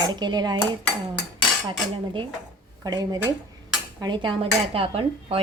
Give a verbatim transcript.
Add केलेला आहे पातेल्यामध्ये, कढईमध्ये. आणि त्यामध्ये आता आपण ऑइल